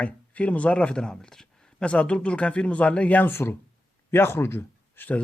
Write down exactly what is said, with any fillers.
Fiil muzari raf eden amildir. Mesela durup dururken fiil muzarilerin yensuru, yahrucu, işte